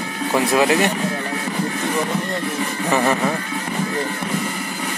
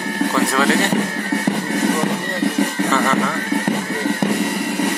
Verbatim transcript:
कौन से वाले के? हाँ हाँ हाँ